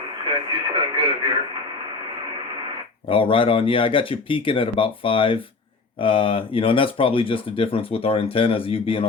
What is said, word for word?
You sound good up here. Oh, right on. Yeah, I got you peaking at about five. Uh, you know, and that's probably just the difference with our antennas, you being on